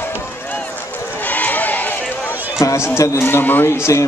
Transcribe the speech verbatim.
Pass intended to number eight, Sam.